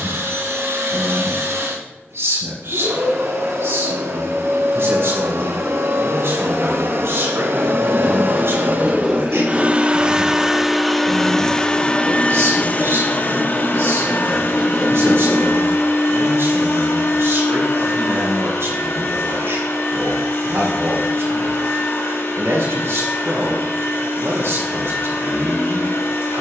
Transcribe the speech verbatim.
Six, seven. He said slow down. A little slow down. Straight up and just a little twitch. Six, seven. He said slow down. A little slow down. Straight up and down lips and a little twitch. Roar. Not roar, just roar. And as to the scroll, let us suppose it's a bee.